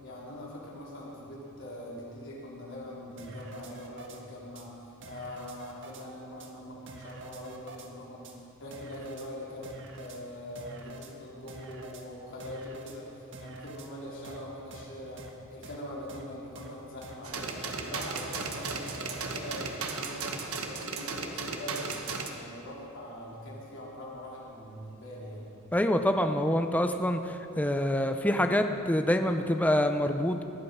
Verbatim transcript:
يعني انا فاكر مثلا في بيت جدتي كنا دايما بنتجمع كنا بنتجمع كنا نعمل مش عارف فاكر العيله اللي كانت بتطبخ وخالاتي وكده كان في مال الشارع ومال الشارع الكنبه اللي كنا بنقعد نزحم ايوه طبعا، ما هو انت اصلا آه، في حاجات دايما بتبقى مربوط